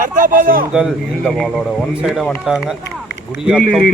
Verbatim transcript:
single இந்த பாலோட one சைடா வந்துட்டாங்க குடியாத்தம்